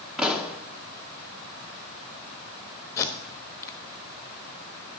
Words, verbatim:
(no speech)